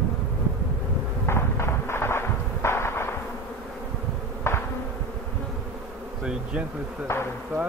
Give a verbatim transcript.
So you gently set that inside.